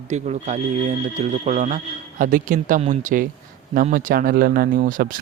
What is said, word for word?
ಹುದ್ದೆಗಳು ಖಾಲಿ ಇವೆ ಎಂದು ತಿಳಿದುಕೊಳ್ಳೋಣ. ಅದಕ್ಕಿಂತ ಮುಂಚೆ ನಮ್ಮ ಚಾನಲನ್ನು ನೀವು ಸಬ್ಸ್ಕ್ರೈಬ್